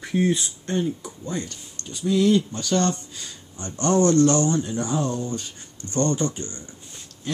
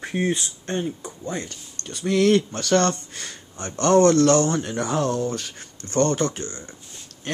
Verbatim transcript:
peace and quiet. Just me, myself. I'm all alone in the house before doctor.